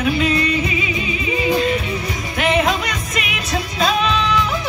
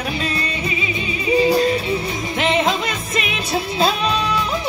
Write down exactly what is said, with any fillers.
me, they always seem to know